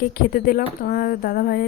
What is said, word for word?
খেতে দিলাম তোমার দাদা ভাইয়ের